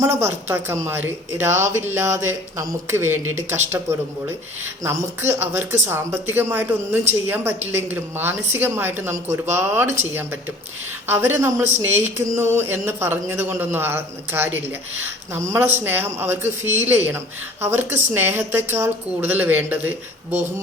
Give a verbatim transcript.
നമ്മളെ ഭർത്താക്കന്മാർ രാവില്ലാതെ നമുക്ക് വേണ്ടിയിട്ട് കഷ്ടപ്പെടുമ്പോൾ നമുക്ക് അവർക്ക് സാമ്പത്തികമായിട്ടൊന്നും ചെയ്യാൻ പറ്റില്ലെങ്കിലും മാനസികമായിട്ട് നമുക്ക് ഒരുപാട് ചെയ്യാൻ പറ്റും. അവരെ നമ്മൾ സ്നേഹിക്കുന്നു എന്ന് പറഞ്ഞത് കൊണ്ടൊന്നും കാര്യമില്ല. നമ്മളെ സ്നേഹം അവർക്ക് ഫീൽ ചെയ്യണം. അവർക്ക് സ്നേഹത്തെക്കാൾ കൂടുതൽ വേണ്ടത് ബഹുമാനം